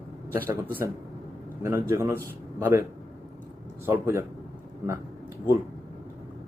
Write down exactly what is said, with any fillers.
চেষ্টা করতেছেন যেন যে কোনো ভাবে সলভ হয়ে যাক, না, ভুল।